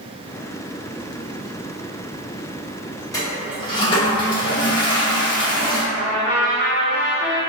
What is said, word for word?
(no speech)